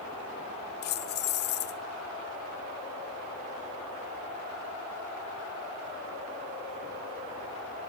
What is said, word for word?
(no speech)